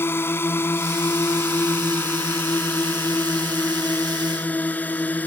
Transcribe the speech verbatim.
(no speech)